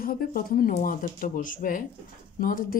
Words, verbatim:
হবে প্রথমে নওয়াদারটা বসবে। নওয়াদার